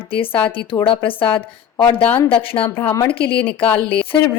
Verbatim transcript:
साथ ही थोड़ा प्रसाद और दान दक्षिणा ब्राह्मण के लिए निकाल ले। फिर